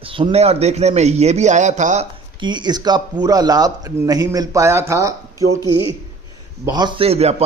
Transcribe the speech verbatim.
सुनने और देखने में ये भी आया था कि इसका पूरा लाभ नहीं मिल पाया था, क्योंकि बहुत से व्यापारी